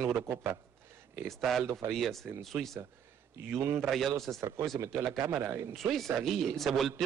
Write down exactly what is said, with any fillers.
Eurocopa, está Aldo Farías en Suiza, y un Rayados se acercó y se metió a la cámara en Suiza, Guille, se volteó